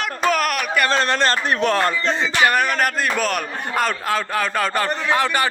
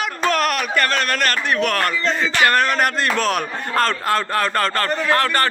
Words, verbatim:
বল ক্যামেরাম্যানে আর তুই বল ক্যামেরাম্যানে আর তুই ball out out out out out out out